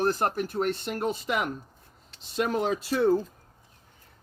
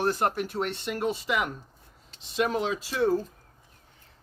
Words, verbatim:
this up into a single stem, similar to